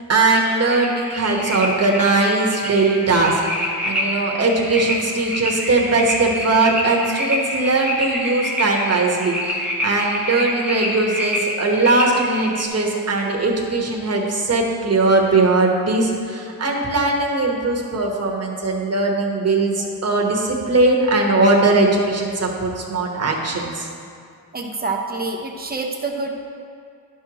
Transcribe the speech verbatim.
and learning helps organize daily tasks. And you know, education teaches step-by-step work, and students learn to use time wisely. And learning reduces a last-minute stress, and education helps set clear priorities. And planning improves performance, and learning builds uh, discipline and order. Education supports smart actions. Exactly, it shapes the good